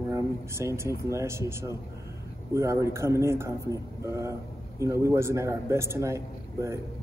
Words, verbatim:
around me, same team from last year, so we were already coming in confident. Uh, you know, we wasn't at our best tonight, but